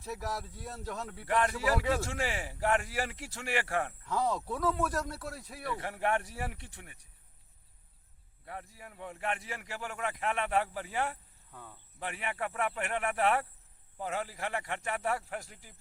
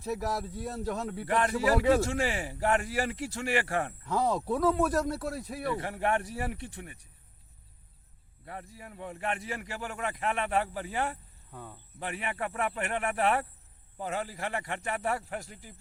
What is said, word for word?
से गार्जियन जहन गार्जियन किछु ने गार्जियन किछु ने एखन हां कोनो मोजर नै करै छै यौ एखन गार्जियन किछु नै छै गार्जियन बोल गार्जियन केवल ओकरा खायला दहक बढ़िया हां बढ़िया कपड़ा पहिरला दहक पढ़ा लिखा ला खर्चा दहक फैसिलिटी